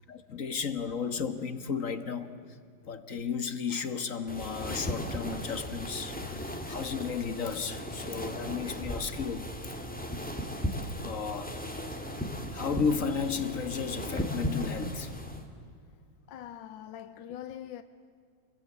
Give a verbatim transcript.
transportation are also painful right now, but they usually show some uh, short-term adjustments. Housing really does. So that makes me ask you, uh, how do financial pressures affect mental health? Uh, like really